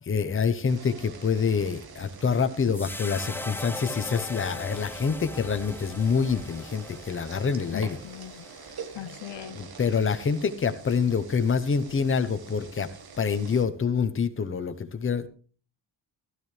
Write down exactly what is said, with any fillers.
Eh, hay gente que puede actuar rápido bajo las circunstancias, y esa es la la gente que realmente es muy inteligente, que la agarra en el aire. Así es. Pero la gente que aprende, o que más bien tiene algo porque aprendió, tuvo un título, lo que tú quieras,